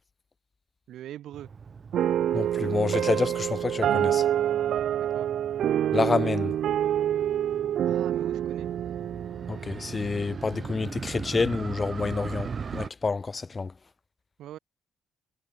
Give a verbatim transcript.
Le hébreu. Non plus. Bon, je vais te la dire parce que je pense pas que tu la connaisses. C'est quoi? L'araméne. Ah, mais oui, je connais. Ok, c'est par des communautés chrétiennes ou genre au Moyen-Orient. Il y en a qui parlent encore cette langue. Ouais, ouais.